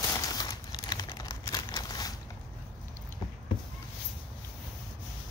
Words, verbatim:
(no speech)